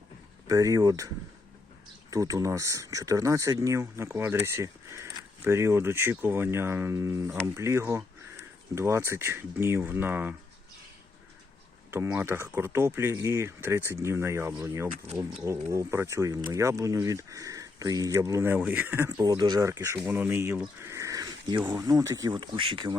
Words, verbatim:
Період тут у нас чотирнадцять днів на квадрісі. Період очікування Ампліго двадцять днів на томатах, картоплі і тридцять днів на яблуні. Опрацюємо ми яблуню від тої яблуневої плодожерки, щоб воно не їло його. Ну, такі от кущики.